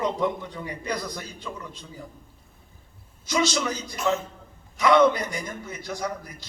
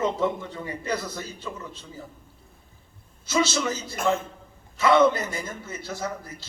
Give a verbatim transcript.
또 법무 중에 뺏어서 이쪽으로 주면 줄 수는 있지만 다음에 내년도에 저 사람들이